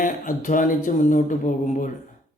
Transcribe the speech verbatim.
അധ്വാനിച്ച് മുന്നോട്ട് പോകുമ്പോൾ